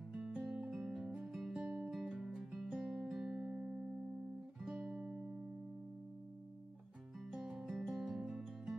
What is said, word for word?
(no speech)